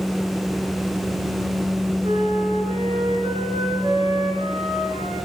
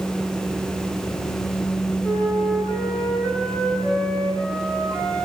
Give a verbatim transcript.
(no speech)